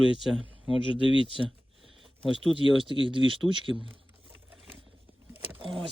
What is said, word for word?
Отже, дивіться, ось тут є ось таких дві штучки. Ось